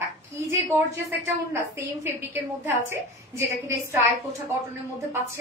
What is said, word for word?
কি যে গর্জিয়াস একটা ওড়না, সেম ফেব্রিকের মধ্যে আছে, যেটা কিনা স্ট্রাইপ কোটা কটনের মধ্যে পাচ্ছে